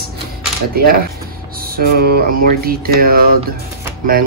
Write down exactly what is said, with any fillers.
But yeah, so a more detailed manual